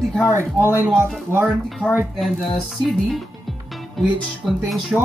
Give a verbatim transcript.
card, online warranty card, and a C D which contains your